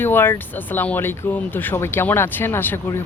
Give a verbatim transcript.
Viewers আসসালামু আলাইকুম। তো সবাই কেমন আছেন? আশা করি